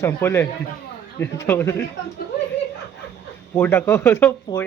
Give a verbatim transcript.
संपवले पोट दाखव पोट